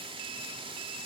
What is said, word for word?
(no speech)